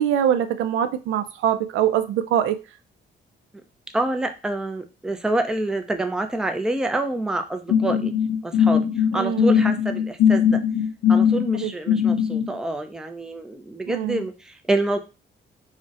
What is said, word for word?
والّا تجمعاتِك مع صحابِك أو أصدقائِك؟ إمم، آه لأ، سواء التجمعات العائلية أو مع أصدقائي وأصحابي، على طول حاسة إمم. بالإحساس ده، على طول مش مش مبسوطة آه، يعني بجد إمم. المو